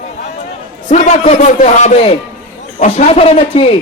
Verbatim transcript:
দুর্ভাগ্য বলতে হবে, অসাধারণ একটি